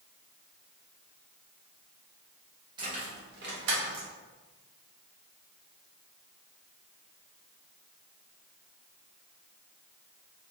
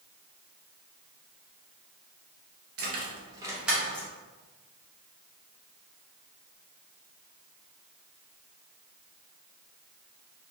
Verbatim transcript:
(no speech)